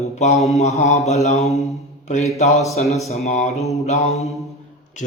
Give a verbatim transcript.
रूपां महाबलां प्रेतासन समारूढां